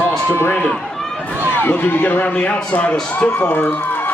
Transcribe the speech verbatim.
Toss to Brandon. Looking to get around the outside, a stiff arm.